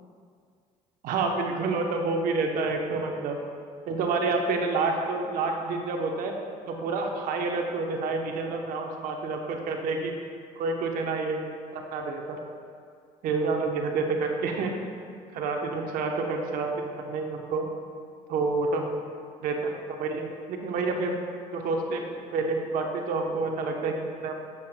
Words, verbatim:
हाँ बिल्कुल, वो तो वो भी रहता है तो मतलब फिर तुम्हारे यहाँ पे लास्ट लास्ट दिन जब होता है तो पूरा हाई अलर्ट पे होते हैं, सारे टीचर अनाउंस मारते सब कुछ करते हैं कि कोई कुछ है ना ये करना दे सब, फिर ज्यादा धीरे धीरे करके शरारती लोग शरारतों कर शरारती करने ही उनको, तो वो सब रहता है तो वही है। लेकिन वही अपने जो सोचते हैं पहले की बातें जो हमको ऐसा लगता है कि मतलब